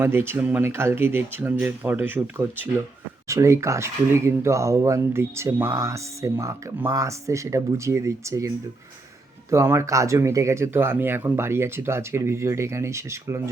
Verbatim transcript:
আমরা দেখছিলাম মানে কালকেই দেখছিলাম যে ফটোশ্যুট করছিল। আসলে এই কাশফুলি কিন্তু আহ্বান দিচ্ছে মা আসছে, মা মা আসছে সেটা বুঝিয়ে দিচ্ছে কিন্তু। তো আমার কাজও মিটে গেছে, তো আমি এখন বাড়ি আছি। তো আজকের ভিডিওটা এখানেই শেষ করলাম।